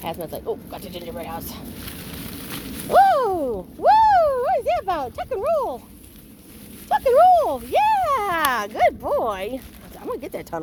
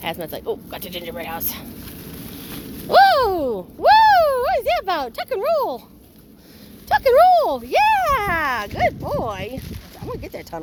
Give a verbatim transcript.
Hazmat's like, oh, got to gingerbread house. Woo! Woo! What is that about? Tuck and roll. Tuck and roll. Yeah! Good boy. I'm going to get that tunnel.